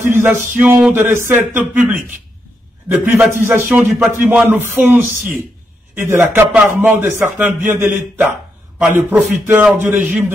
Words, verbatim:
Utilisation des recettes publiques, de privatisation du patrimoine foncier et de l'accaparement de certains biens de l'État par les profiteurs du régime de